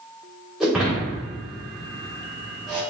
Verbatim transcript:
(no speech)